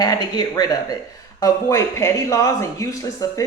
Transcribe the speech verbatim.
Had to get rid of it. Avoid petty laws and useless officials.